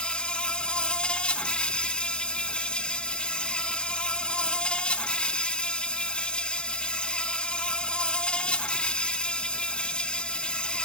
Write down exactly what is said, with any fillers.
(no speech)